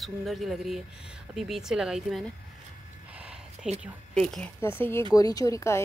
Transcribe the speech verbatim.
सुंदर सी लग रही है। अभी बीच से लगाई थी मैंने। Thank you. देखिए जैसे ये गोरी चोरी का है